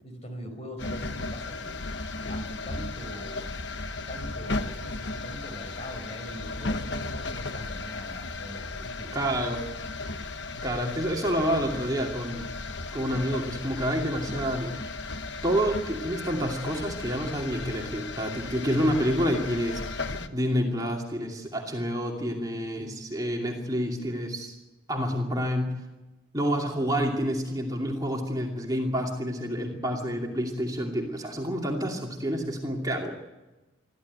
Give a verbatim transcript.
disfrutar los videojuegos, todo lo que está pasando. Tanto, tanto, tanto mercado que hay en Claro, claro, eso, eso lo hablaba el otro día con, con un amigo, que es como que hay demasiada... Todo, tienes tantas cosas que ya no sabes ni qué elegir. O sea, quieres ver una película y tienes Disney Plus, tienes H B O, tienes eh, Netflix, tienes Amazon Prime. Luego vas a jugar y tienes quinientos mil juegos, tienes Game Pass, tienes el, el Pass de, de PlayStation. Tienes, o sea, son como tantas opciones que es como, ¿qué hago?